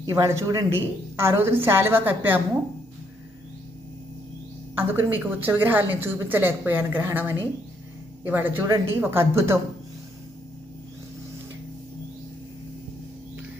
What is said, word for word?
ఇవాళ చూడండి, ఆ రోజున శాలువా కప్పాము, అందుకని మీకు ఉత్సవ విగ్రహాలు నేను చూపించలేకపోయాను గ్రహణం అని. ఇవాళ చూడండి ఒక అద్భుతం.